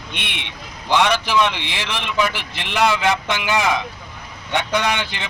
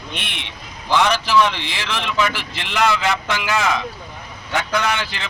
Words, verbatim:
ఈ వారోత్సవాలు ఏ రోజుల పాటు జిల్లా వ్యాప్తంగా రక్తదాన శిబిరం